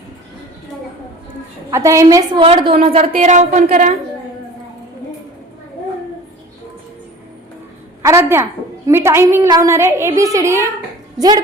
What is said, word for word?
आता M S word दोन हजार तेरा ओपन करा. आराध्या मी टायमिंग लावणार आहे. ABCD Z